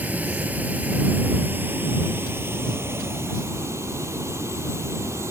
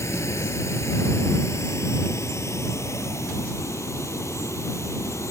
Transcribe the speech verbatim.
(no speech)